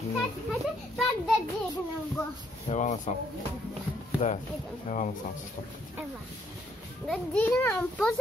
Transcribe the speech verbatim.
Tak biegnę go. Evo ono sam. Da, evo ono sam se stopi. Evo. Da dignem,